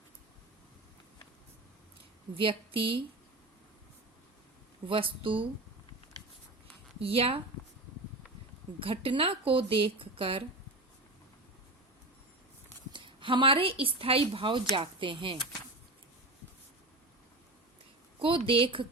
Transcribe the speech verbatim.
व्यक्ति, वस्तु या घटना को देखकर हमारे स्थायी भाव जागते हैं। को देख